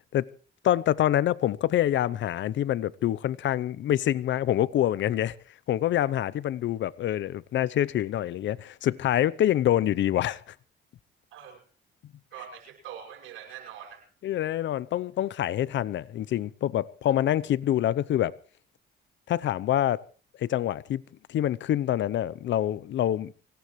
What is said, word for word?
แต่ตอนแต่ตอนนั้นนะผมก็พยายามหาอันที่มันแบบดูค่อนข้างไม่ซิงค์มากผมก็กลัวเหมือนกันไงผมก็พยายามหาที่มันดูแบบเออแบบน่าเชื่อถือหน่อยอะไรเงี้ยสุดท้ายก็ยังโดนอยู่ดีว่ะ เออก็ในคริปโตไม่มีอะไรแน่นอนนะไม่มีอะไรแน่นอนต้องต้องขายให้ทันน่ะจริงๆพอแบบพอมานั่งคิดดูแล้วก็คือแบบถ้าถามว่าไอ้จังหวะที่ที่มันขึ้นตอนนั้นน่ะเราเรา